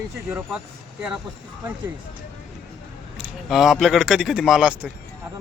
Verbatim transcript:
तीनशे झिरो पाच तेरा पस्तीस पंचेचाळीस. आपल्याकडे कधी कधी माल असते?